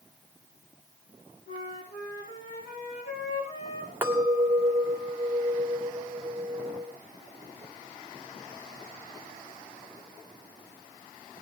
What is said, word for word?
(no speech)